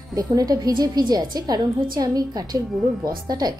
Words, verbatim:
দেখুন এটা ভিজে ভিজে আছে, কারণ হচ্ছে আমি কাঠের গুঁড়োর বস্তাটাকে